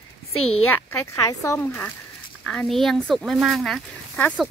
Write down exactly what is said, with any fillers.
สีอ่ะคล้ายๆส้มค่ะอันนี้ยังสุกไม่มากนะถ้าสุก